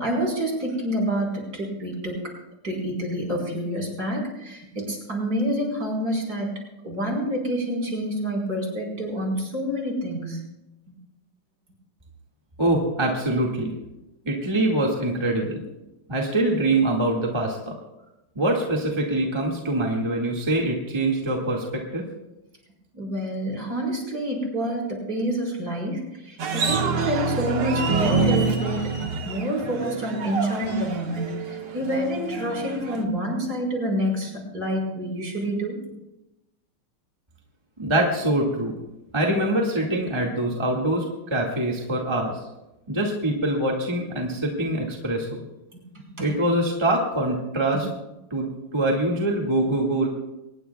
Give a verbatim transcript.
I was just thinking about the trip we took to Italy a few years back. It's amazing how much that one vacation changed my perspective on so many things. Oh, absolutely. Italy was incredible. I still dream about the pasta. What specifically comes to mind when you say it changed your perspective? Well, honestly, it was the pace of life. Everything felt so much more deliberate, more focused on enjoying the moment. We weren't rushing from one side to the next like we usually do. That's so true. I remember sitting at those outdoor cafes for hours, just people watching and sipping espresso. It was a stark contrast to, to our usual go go go